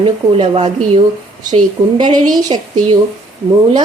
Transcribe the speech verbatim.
ಅನುಕೂಲವಾಗಿಯೂ ಶ್ರೀ ಕುಂಡಲಿನಿ ಶಕ್ತಿಯು ಮೂಲ